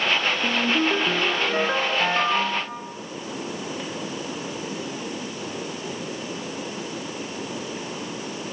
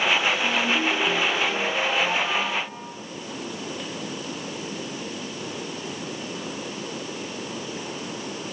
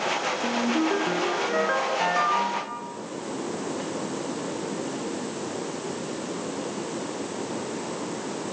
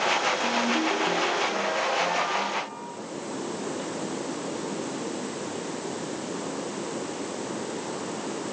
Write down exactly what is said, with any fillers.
(no speech)